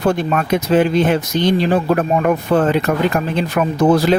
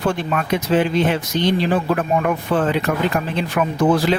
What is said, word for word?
for the markets where we have seen, you know, good amount of uh, recovery coming in from those levels.